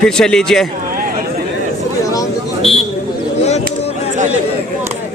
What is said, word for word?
फिर से लीजिए।